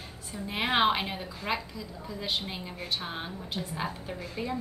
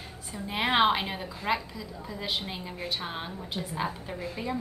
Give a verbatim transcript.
So now I know the correct po positioning of your tongue, which is mm-hmm. up at the roof of your mouth.